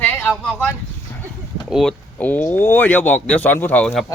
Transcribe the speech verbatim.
เตะออกบอกก่อนอูดโอ้เดี๋ยวบอกเดี๋ยวสอนผู้เฒ่าครับ